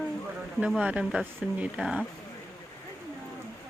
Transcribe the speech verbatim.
너무 아름답습니다.